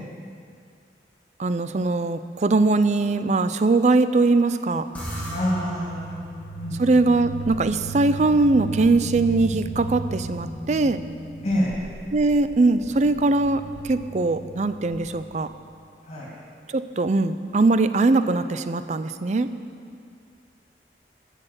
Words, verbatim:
あの、その、子供に、まあ、障害と言いますか、それがなんかいっさいはんの検診に引っかかってしまって、で、うん、それから結構、何て言うんでしょうか、ちょっと、うん、あんまり会えなくなってしまったんですね。